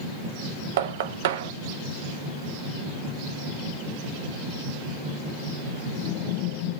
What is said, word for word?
(no speech)